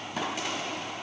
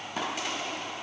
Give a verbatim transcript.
(no speech)